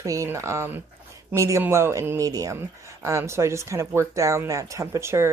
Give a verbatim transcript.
between um, medium, low, and medium. Um, so I just kind of work down that temperature